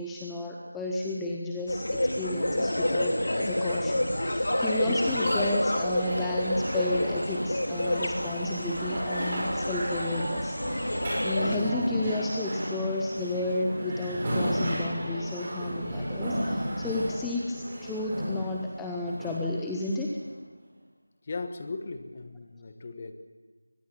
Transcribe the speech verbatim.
or pursue dangerous experiences without the caution. Curiosity requires uh, balance, paid ethics, uh, responsibility, and self awareness. Mm, healthy curiosity explores the world without crossing boundaries or harming others. So it seeks truth, not uh, trouble, isn't it? Yeah, absolutely. Um, I truly agree.